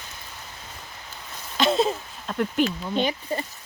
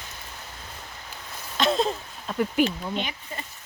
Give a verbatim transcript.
เอาไปปิ่งว่าหมด